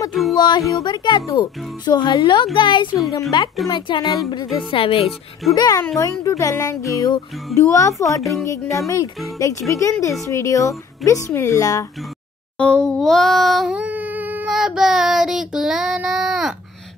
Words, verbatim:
warahmatullahi wabarakatuh. So hello guys, welcome back to my channel Brother Savage. Today I am going to tell and give you dua for drinking the milk. Let's begin this video. Bismillah. Allahumma barik lana